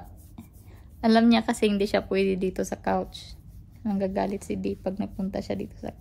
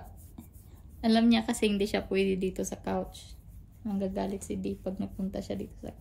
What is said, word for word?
Alam niya kasi hindi siya pwede dito sa couch. Nanggagalit si D pag nagpunta siya dito sa